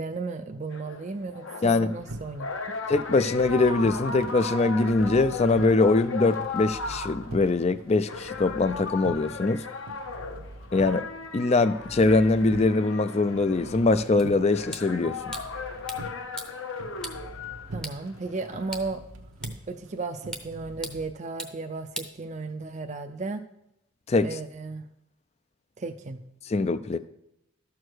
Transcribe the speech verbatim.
mi bulmalıyım yoksa Yani nasıl oynayayım? tek başına girebilirsin. Tek başına girince sana böyle oyun dört beş kişi verecek. beş kişi toplam takım oluyorsunuz. Yani illa çevrenden birilerini bulmak zorunda değilsin. Başkalarıyla da eşleşebiliyorsun. Tamam. Peki ama o öteki bahsettiğin oyunda, G T A diye bahsettiğin oyunda herhalde Tek, e, tekim. single play.